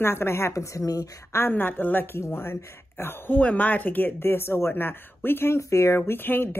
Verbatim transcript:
not going to happen to me. I'm not the lucky one. Who am I to get this or whatnot? We can't fear. We can't